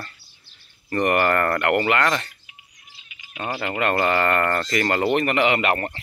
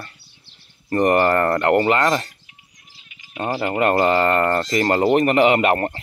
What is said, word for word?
ngừa đậu ôn lá thôi. Đó, rồi bắt đầu là khi mà lúa nó ôm đồng á,